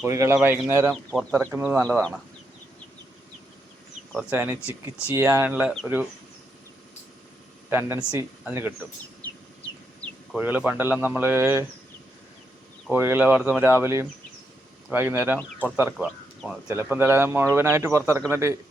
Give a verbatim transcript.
കോഴികളെ വൈകുന്നേരം പുറത്തിറക്കുന്നത് നല്ലതാണ്. കുറച്ച് അതിന് ചിക്കി ചെയ്യാനുള്ള ഒരു ടെൻഡൻസി അതിന് കിട്ടും. കോഴികൾ പണ്ടെല്ലാം നമ്മൾ കോഴികളെ വളർത്തുമ്പോൾ രാവിലെയും വൈകുന്നേരം പുറത്തിറക്കുക. ചിലപ്പോൾ എന്തായാലും മുഴുവനായിട്ട് പുറത്തിറക്കുന്നിട്ട്